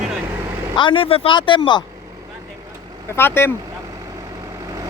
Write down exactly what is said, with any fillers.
อ้าวนี่ไฟฟ้าเต็มบ่ไฟฟ้าเต็ม